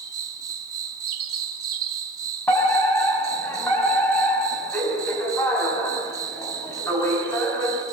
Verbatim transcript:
(no speech)